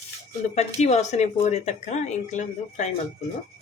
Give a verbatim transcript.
ಒಂದು ಪಚ್ಚಿ ವಾಸನೆ ಪೋರೆ ತಕ್ಕ ಇಂಕ್ಲೊಂದು ಫ್ರೈ ಮಲ್ಪುನು.